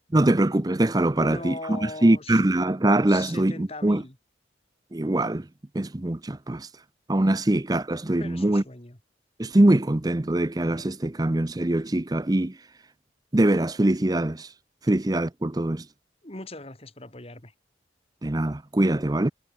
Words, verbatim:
No te preocupes, déjalo para ti. Aún así, No, Carla, Carla, estoy setenta muy mil. igual, es mucha pasta. Aún así, Carla, estoy Pero es un muy, sueño. estoy muy contento de que hagas este cambio, en serio, chica, y de veras, felicidades, felicidades por todo esto. Muchas gracias por apoyarme. De nada, cuídate, ¿vale?